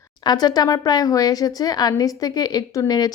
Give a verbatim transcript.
আচারটা আমার প্রায় হয়ে এসেছে আর নিচ থেকে একটু নেড়ে